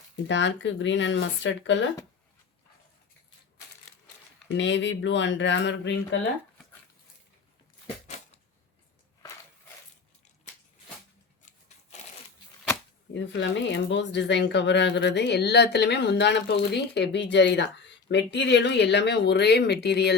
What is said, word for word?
dark green and mustard color, navy blue and rammer green color, இது ஃபுல்லாமே EMBOSS design cover ஆகுறது. எல்லாத்துலேயுமே முந்தான பகுதி ஹெவி ஜரி தான். மெட்டீரியலும் எல்லாமே ஒரே மெட்டீரியல்